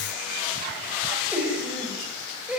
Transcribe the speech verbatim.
(no speech)